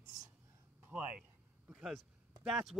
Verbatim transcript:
play, because that's what